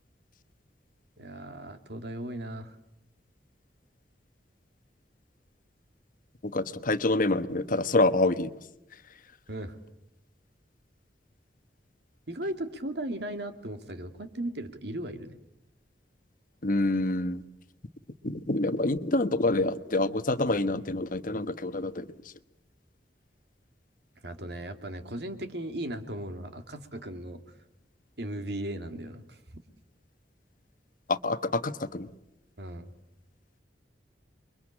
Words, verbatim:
いやー、東大多いな。僕はちょっと体調のメモなので、ただ空を仰いでいます。うん。意外と兄弟いないなって思ってたけど、こうやって見てるといるはいるね。うーん。やっぱインターンとかであって、あ、こいつ頭いいなっていうのは大体なんか兄弟だったりするんですよ。あとね、やっぱね、個人的にいいなと思うのは、赤塚くんの エムビーエー なんだよな。あ、あ、赤塚くん。うん。